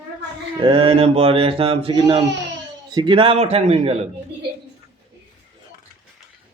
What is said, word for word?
এনে বরিয়াস নাম শিখি নাম শিখি নাম ও ঠ্যাং ভেঙে গেল